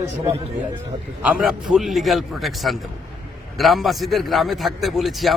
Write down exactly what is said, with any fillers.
আমরা ফুল legal protection দেব। গ্রামবাসীদের গ্রামে থাকতে বলেছি।